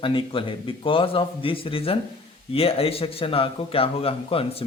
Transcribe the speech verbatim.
Unequal है। Because of this reason ये I section को क्या होगा, हमको अनसिमेट्रिक